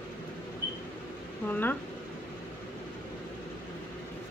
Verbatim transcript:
అవునా?